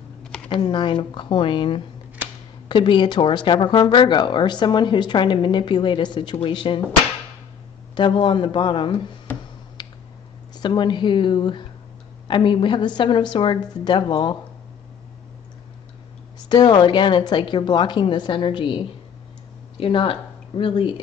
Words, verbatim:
and nine of coin. Could be a Taurus, Capricorn, Virgo, or someone who's trying to manipulate a situation. Devil on the bottom. Someone who, I mean, we have the Seven of Swords, the Devil. Still, again, it's like you're blocking this energy. You're not really